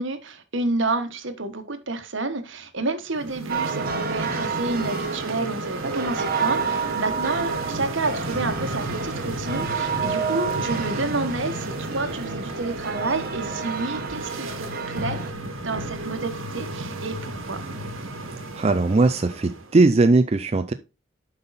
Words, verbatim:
devenu une norme, tu sais, pour beaucoup de personnes. Et même si au début ça pouvait être assez inhabituel, on ne savait pas comment s'y prendre, maintenant chacun a trouvé un peu sa petite routine. Et du coup, je me demandais si toi tu faisais du télétravail et si oui, qu'est-ce qui te plaît dans cette modalité et pourquoi? Alors moi, ça fait des années que je suis en télétravail.